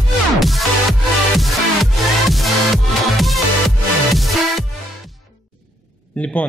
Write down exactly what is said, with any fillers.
Λοιπόν,